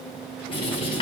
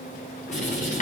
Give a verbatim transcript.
(no speech)